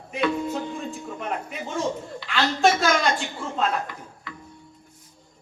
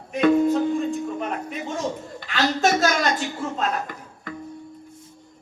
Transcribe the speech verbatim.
ते सद्गुरूंची कृपा लागते, म्हणून अंतःकरणाची कृपा लागते.